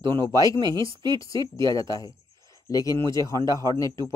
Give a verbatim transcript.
दोनों बाइक में ही split seat दिया जाता है। लेकिन मुझे होंडा हॉर्नेट टू